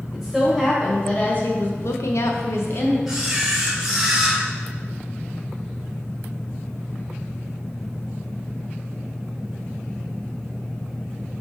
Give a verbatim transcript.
It so happened that as he was looking out for his enemy,